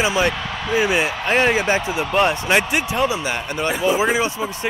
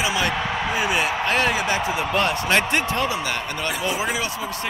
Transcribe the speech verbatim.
I'm like, wait a minute, I gotta get back to the bus. And I did tell them that. And they're like, well, we're gonna go smoke a cigarette.